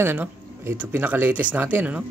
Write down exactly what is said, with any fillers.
Ano, ito pinaka-latest natin, ano?